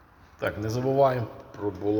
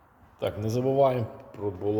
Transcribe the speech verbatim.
Так, не забуваємо про